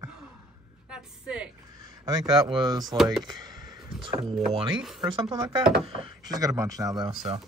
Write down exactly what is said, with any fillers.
That's sick. I think that was like twenty or something like that. She's got a bunch now though, so